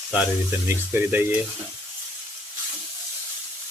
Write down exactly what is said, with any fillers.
સારી રીતે મિક્સ કરી દઈએ.